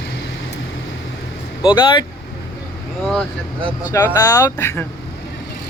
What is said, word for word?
Bogart! Oh, shout out! Shout out!